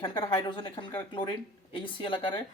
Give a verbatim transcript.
এখানকার হাইড্রোজেন, এখানকার ক্লোরিন, এই সি এলাকারে